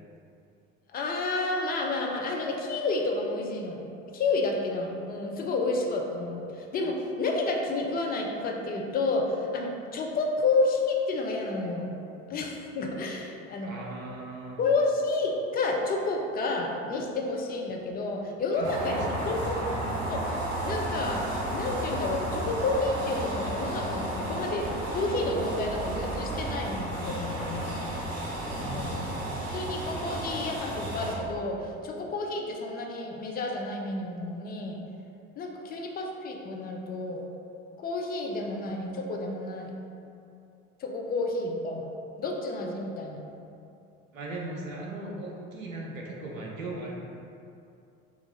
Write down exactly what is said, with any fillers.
ああ、まあまあまあ、あのね、キウイとかも美味しいの。キウイだっけな。うん、すごい美味しかったの。でも、何が気に食わないかっていうと、あの、チョココーヒーっていうのが嫌なのよ。あの、コーあヒーかチョコかにしてほしいんだけど、世の中にそもそも、なんか、なんていうんだろう、チョココーヒーっていうものが世の中にそこまでコーヒーの問題なんか流通してないのと思ってる。あの、普通にコーヒー屋さんとかあるけど、チョココーヒーってそんなにメジャーじゃないメニューなのに、なんか急にパシフィックになると、コーヒーでもない、チョコでもない、チョココーヒーみたいな。どっちの味みたいな。まあでもさ、あの、大きいなんか結構まあ量ある